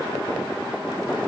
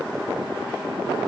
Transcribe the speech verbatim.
(no speech)